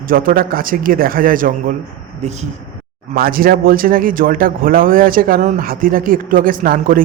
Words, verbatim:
যতটা কাছে গিয়ে দেখা যায় জঙ্গল। দেখি, মাঝিরা বলছে নাকি জলটা ঘোলা হয়ে আছে, কারণ হাতি নাকি একটু আগে স্নান করে